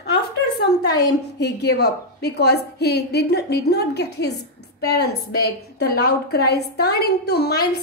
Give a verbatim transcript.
After some time, he gave up because he did not, did not get his parents back. The loud cries turned into miles